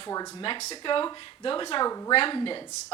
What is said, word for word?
towards Mexico, those are remnants